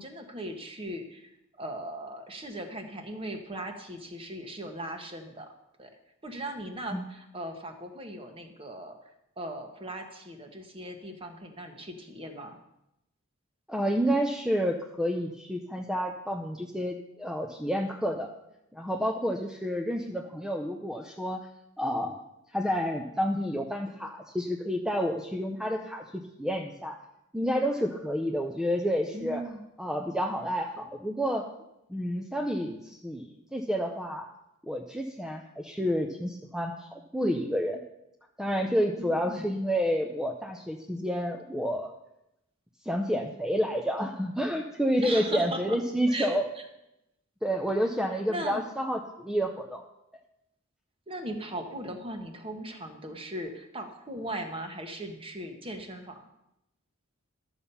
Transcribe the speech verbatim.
真的可以去呃试着看看，因为普拉提其实也是有拉伸的。对，不知道你那呃法国会有那个呃普拉提的这些地方可以让你去体验吗？呃，应该是可以去参加报名这些呃体验课的，然后包括就是认识的朋友，如果说呃他在当地有办卡，其实可以带我去用他的卡去体验一下，应该都是可以的。我觉得这也是嗯呃比较好的爱好。不过，嗯，相比起这些的话，我之前还是挺喜欢跑步的一个人。当然，这主要是因为我大学期间我想减肥来着，出于这个减肥的需求，对，我就选了一个比较那消耗体力的活动。那你跑步的话，你通常都是到户外吗？还是你去健身房？